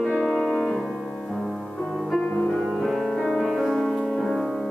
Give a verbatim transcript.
(no speech)